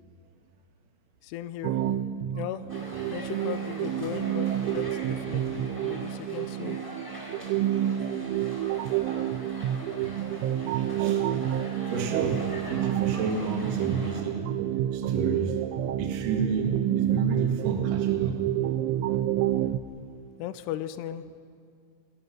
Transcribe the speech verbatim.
Same here. Well, I should probably get going, but let's definitely do this again For sure, thank you for sharing all these amazing stories. It really, it's been really fun catching up. soon. Thanks for listening.